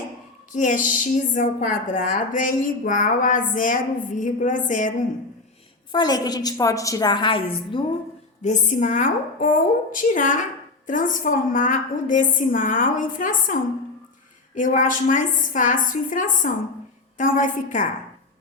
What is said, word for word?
que é x ao quadrado é igual a zero vírgula zero um. Falei que a gente pode tirar a raiz do decimal ou tirar, transformar o decimal em fração. Eu acho mais fácil em fração. Então, vai ficar